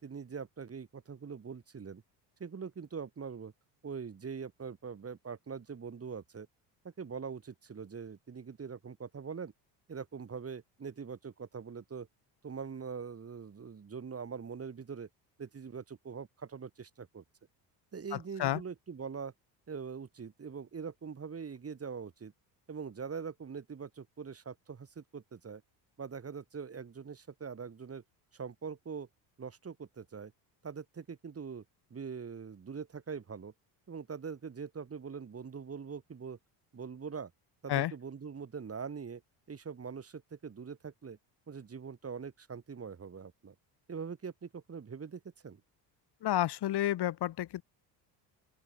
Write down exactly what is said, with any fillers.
তিনি যে আপনাকে এই কথাগুলো বলছিলেন, সেগুলো কিন্তু আপনার ও ওই যেই আপনার পা ব্যা পার্টনার যে বন্ধু আছে, তাকে বলা উচিত ছিল যে, "তিনি কিন্তু এরকম কথা বলেন। এরকমভাবে নেতিবাচক কথা বলে তো তোমার না জন্য আমার মনের ভিতরে নেতিবাচক প্রভাব খাটানোর চেষ্টা করছে।" তো এই আচ্ছা, জিনিসগুলো একটু বলা এ উচিত এবং এরকমভাবে এগিয়ে যাওয়া উচিত এবং যারা এরকম নেতিবাচক করে স্বার্থ হাসিল করতে চায় বা দেখা যাচ্ছে একজনের সাথে আরেকজনের সম্পর্ক নষ্ট করতে চায়, তাদের থেকে কিন্তু বে দূরে থাকাই ভালো এবং তাদেরকে যেহেতু আপনি বললেন বন্ধু বলবো কি ব বলবো না, হ্যাঁ, তাদেরকে বন্ধুর মধ্যে না নিয়ে এইসব মানুষের থেকে দূরে থাকলে হচ্ছে জীবনটা অনেক শান্তিময় হবে আপনার। এভাবে কি আপনি কখনো ভেবে দেখেছেন? না আসলে ব্যাপারটা কি